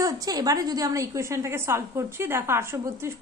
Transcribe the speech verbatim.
হচ্ছে এবারে যদি আমরা ইকুয়েশনটাকে সলভ করছি, দেখো আটশো বত্রিশ